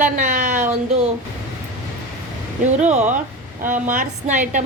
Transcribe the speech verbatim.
ತನ್ನ ಒಂದು ಇವರು ಮಾರ್ಸ್ನ ಐಟಮ್